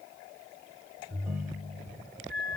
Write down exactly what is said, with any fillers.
(no speech)